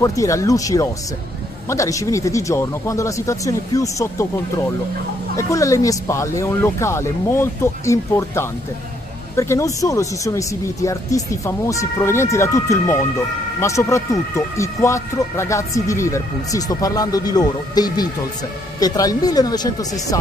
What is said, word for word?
quartiere a luci rosse, magari ci venite di giorno quando la situazione è più sotto controllo. E quello alle mie spalle è un locale molto importante, perché non solo si sono esibiti artisti famosi provenienti da tutto il mondo, ma soprattutto i quattro ragazzi di Liverpool. Sì, sto parlando di loro, dei Beatles, che tra il millenovecentosessanta